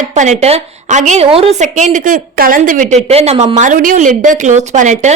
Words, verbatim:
பண்ணிட்டு அகைன் ஒரு செகண்டுக்கு கலந்து விட்டுட்டு நம்ம மறுபடியும் லிட்டை க்ளோஸ் பண்ணிட்டு